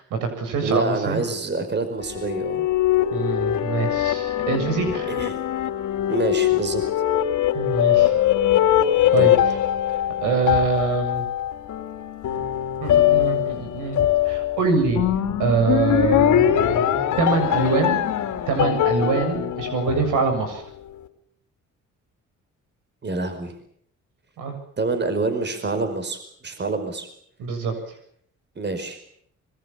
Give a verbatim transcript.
ما تقتصرش على لا انا المصرية. عايز اكلات مصرية اه. مم، ماشي، الفسيخ. ماشي بالظبط. ماشي. طيب. طيب. آم... قول لي. آم... تمن ألوان تمن ألوان مش موجودين في علم مصر. يا لهوي. اه. تمن الوان مش في علم مصر، مش في علم مصر. بالظبط. ماشي.